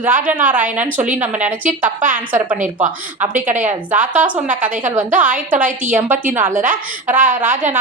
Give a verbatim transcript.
ராஜநாராயணன் சொல்லி நம்ம நினச்சி தப்பாக ஆன்சர் பண்ணியிருப்போம். அப்படி கிடையாது. தாத்தா சொன்ன கதைகள் வந்து ஆயிரத்தி தொள்ளாயிரத்தி எண்பத்தி நாலில் ரா ராஜ